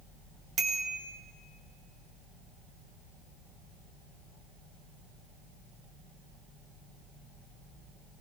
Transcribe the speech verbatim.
(no speech)